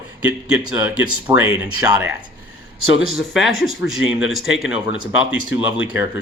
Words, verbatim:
get get uh, get sprayed and shot at. So this is a fascist regime that has taken over, and it's about these two lovely characters.